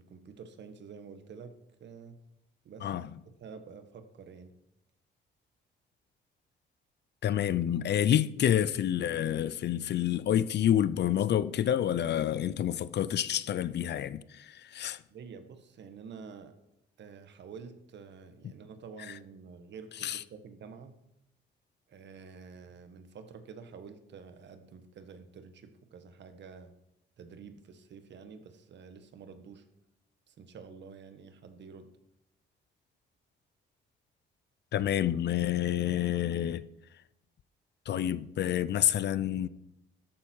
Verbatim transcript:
كمبيوتر ساينس زي ما قلت لك، آه، بس اه حبيتها ابقى افكر يعني. تمام. آه ليك في ال في ال في الاي تي والبرمجه وكده، ولا انت ما فكرتش تشتغل بيها يعني؟ ليا بص يعني انا آه، حاولت، آه، يعني انا طبعا غير بروجكتات الجامعه، آه، من فتره كده حاولت اقدم في كذا انترنشيب وكذا حاجه تدريب في الصيف يعني، بس آه، لسه ما ردوش. بس ان شاء الله يعني حد يرد. تمام. آه طيب، آه مثلا